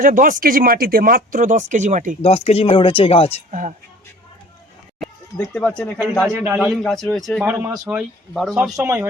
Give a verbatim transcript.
दस केजी माटीते मात्र दस केजी माटी दस केजी माटी उठेছে গাছ। হ্যাঁ দেখতে পাচ্ছেন এখানে ডালিম গাছ রয়েছে, বারো মাস হয়, সব সময় হয়।